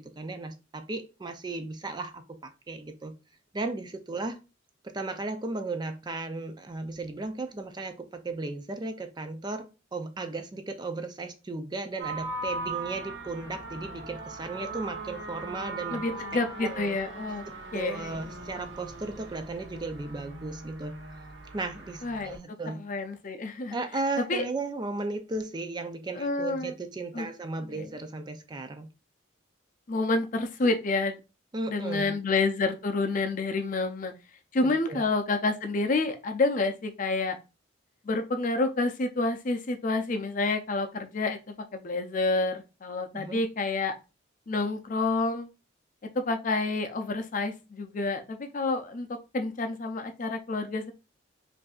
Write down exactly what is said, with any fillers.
gitu kan ya, nah tapi masih bisalah aku pakai gitu. Dan di situlah pertama kali aku menggunakan, eee, bisa dibilang kayak pertama kali aku pakai blazer ya ke kantor, ov agak sedikit oversize juga dan ada padding-nya di pundak, jadi bikin kesannya tuh makin formal dan Lebih makin tegap stylish. gitu ya? Oke. Betul, secara postur tuh kelihatannya juga lebih bagus gitu. Nah di Wah situlah itu tuh keren sih. heeh, Tapi kayaknya momen itu sih yang bikin aku Eee, jatuh cinta sama oke. blazer sampai sekarang. Momen ter-sweet ya, dengan Mhm. blazer turunan dari mama. Cuman Betul. kalau Kakak sendiri ada nggak sih kayak, berpengaruh ke situasi-situasi misalnya kalau kerja itu pakai blazer, kalau Mhm. tadi kayak nongkrong, itu pakai oversize juga, tapi kalau untuk kencan sama acara keluarga se